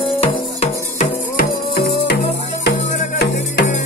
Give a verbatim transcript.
(no speech)